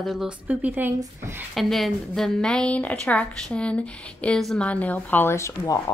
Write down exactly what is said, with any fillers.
other little spoopy things. And then the main attraction is my nail polish wall.